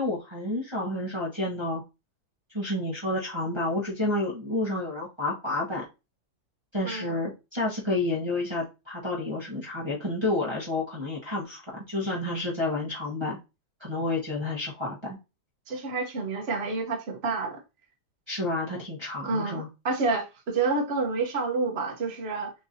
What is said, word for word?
我很少很少见到，就是你说的长板，我只见到有路上有人滑滑板，但是下次可以研究一下它到底有什么差别。可能对我来说，我可能也看不出来，就算他是在玩长板，可能我也觉得它是滑板。其实还是挺明显的，因为它挺大的。是吧？它挺长的，是吧？而且我觉得它更容易上路吧，就是